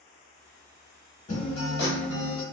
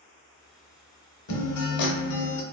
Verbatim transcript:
(no speech)